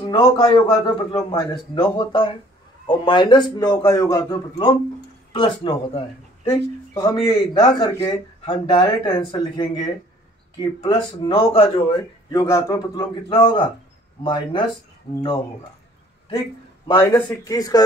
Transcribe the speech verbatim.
नौ का योगात्मक प्रतिलोम माइनस नौ होता है और माइनस नौ का योगात्मक प्रतिलोम प्लस नौ होता है। ठीक, तो हम ये ना करके हम डायरेक्ट आंसर लिखेंगे कि प्लस नौ का जो है योगात्मक प्रतिलोम कितना होगा, माइनस नौ होगा। ठीक, माइनस इक्कीस का